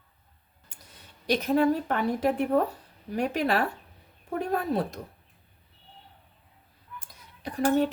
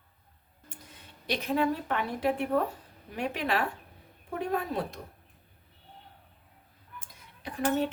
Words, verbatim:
এখানে আমি পানিটা দিব মেপে না, পরিমাণ মতো। এখন আমি